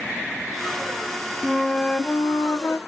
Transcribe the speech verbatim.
(no speech)